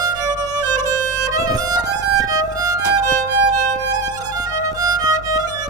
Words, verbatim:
(no speech)